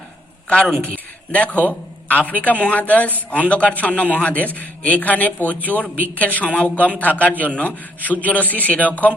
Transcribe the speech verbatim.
কারণ কি? দেখো, আফ্রিকা মহাদেশ অন্ধকারচ্ছন্ন মহাদেশ, এখানে প্রচুর বৃক্ষের সমাগম থাকার জন্য সূর্যরশ্মি সেরকম